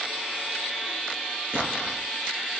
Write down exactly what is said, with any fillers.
(no speech)